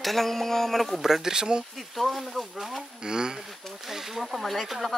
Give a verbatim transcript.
Talang mga manag-obra diri sa mo. Dito ang nag-obra. Hmm. Dito sa mga pamalay ko